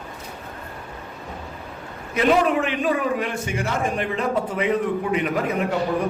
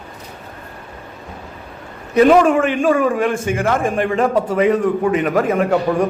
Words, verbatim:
என்னோடு கூட இன்னொருவர் வேலை செய்கிறார். என்னை விட பத்து வயது கூடினவர். எனக்கு அப்பொழுது